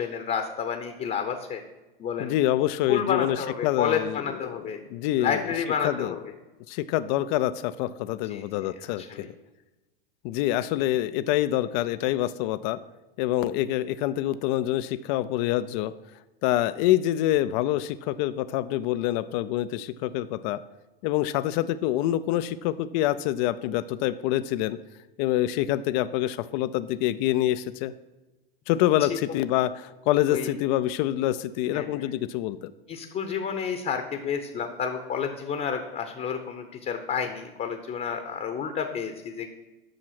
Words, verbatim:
ট্রেনের রাস্তা বানিয়ে কি লাভ আছে? বলেন। জি, অবশ্যই স্কুল জীবনে বানাতে হবে, শিক্ষা আ কলেজ বানাতে হবে, জি, লাইব্রেরি শিক্ষা দ বানাতে হবে। শিক্ষার দরকার আছে আপনার কথা থেকে জি, বোঝা জি, যাচ্ছে আরকি। আসলেই। জি, আসলে এটাই দরকার, এটাই বাস্তবতা এবং একে এখান থেকে উত্তরণের জন্য শিক্ষা অপরিহার্য। তা এই যে, যে ভালো শিক্ষকের কথা আপনি বললেন, আপনার গণিতের শিক্ষকের কথা এবং সাথে, সাথে কি অন্য কোনো শিক্ষকও কি আছে যে আপনি ব্যর্থতায় পড়েছিলেন এবং সেখান থেকে আপনাকে সফলতার দিকে এগিয়ে নিয়ে এসেছে? ছোটবেলার স্মৃতি শিক্ষক বা কলেজের ওই স্মৃতি বা বিশ্ববিদ্যালয়ের স্মৃতি হ্যাঁ, এরকম হ্যাঁ। যদি কিছু বলতেন? স্কুল জীবনে এই স্যারকে পেয়েছিলাম। তারপর কলেজ জীবনে আর আসলে ওরকম টিচার পাইনি। কলেজ জীবনে আ আরো উল্টা পেয়েছি যে